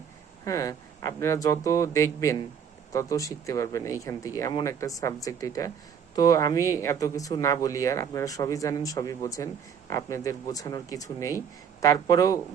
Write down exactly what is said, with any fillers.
হ্যাঁ, আপনারা যত দেখবেন তত শিখতে পারবেন এইখান থেকে, এমন একটা সাবজেক্ট এটা। তো আমি এত কিছু না বলি, আর আপনারা সবই জানেন, সবই বোঝেন, আপনাদের বোঝানোর কিছু নেই। তারপরেও